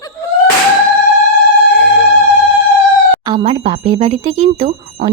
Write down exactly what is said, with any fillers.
আমার বাপের বাড়িতে কিন্তু